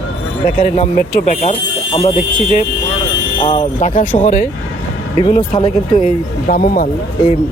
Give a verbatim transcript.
বেকারির নাম metro bakers. আমরা দেখছি যে ঢাকা শহরে বিভিন্ন স্থানে কিন্তু এই ভ্রাম্যমাণ এই